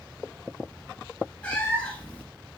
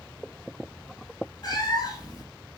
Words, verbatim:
(no speech)